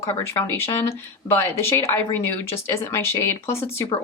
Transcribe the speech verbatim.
coverage foundation, but the shade Ivory Nude just isn't my shade. Plus it's super